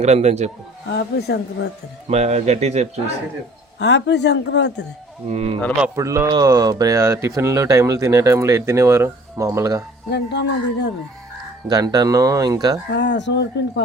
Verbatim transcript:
గ్రంథం చెప్పు. ఆపి సంక్రాంతి గట్టి చెప్పు చూసి. ఆపి సంక్రాంతి మనం అప్పుడులో టిఫిన్లు టైంలు తినే టైంలో ఏది తినేవారు మామూలుగా? గంట అన్నం తినేవారు. గంట అన్నం ఇంకా